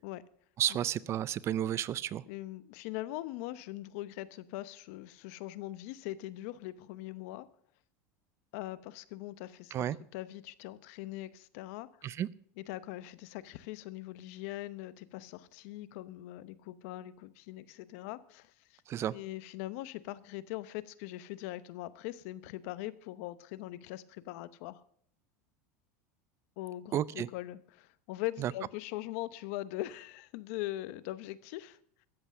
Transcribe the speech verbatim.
Ouais. En soi, c'est pas c'est pas une mauvaise chose, tu vois? Et mmh, finalement, moi, je ne regrette pas ce ce changement de vie. Ça a été dur les premiers mois, heu, parce que bon, tu as fait ça Ouais. toute ta vie, tu t'es entraîné et cetera Mmh mh. et tu as quand même fait des sacrifices au niveau de l'hygiène, heu, tu es pas sorti comme, heu, les copains, les copines et cetera C'est ça. et finalement, j'ai pas regretté, en fait, ce que j'ai fait directement après, c'est me préparer pour entrer dans les classes préparatoires aux grandes OK, écoles. En fait, c'est un d'accord. peu changement, tu vois, de de d'objectif.